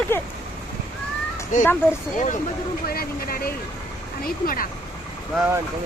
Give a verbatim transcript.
இதான் பெருசு. ரொம்ப தூரம் போயிடாதீங்கடா டேய். அனைத்துனடா. வா வா.